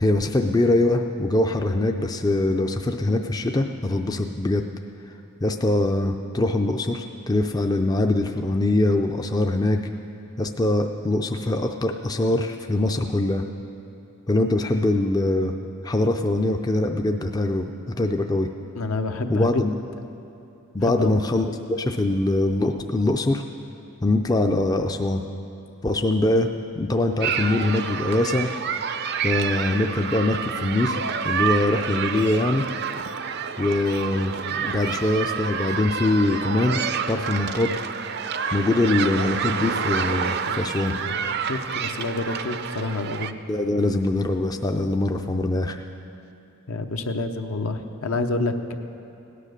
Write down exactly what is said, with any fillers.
هي مسافة كبيرة أيوة، وجو حر هناك، بس لو سافرت هناك في الشتاء هتتبسط بجد يا اسطى. تروح الأقصر تلف على المعابد الفرعونية والآثار هناك يا اسطى. الأقصر فيها أكتر آثار في مصر كلها، فلو أنت بتحب الحضارات الفرعونية وكده، لأ بجد هتعجبك، هتعجبك أوي. انا بحبها وبعد جدا. بحب بعد ما الأقصر. نخلص يا باشا في الأق- الأقصر، هنطلع على أسوان. في أسوان بقى طبعا أنت عارف النيل هناك بيبقى واسع، فهنركب بقى مركب في النيل اللي هو رحلة نيلية يعني. وبعد شوية يا اسطى بعدين في كمان تعرف المنطاد، موجود المناطيد دي في في أسوان. شفت بس ما جربتوش بصراحة قبل كده. ده, ده لازم نجربه يا اسطى على الأقل مرة في عمرنا يا أخي. يا باشا لازم والله. انا عايز اقول لك